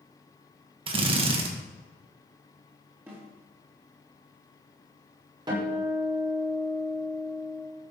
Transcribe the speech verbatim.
(no speech)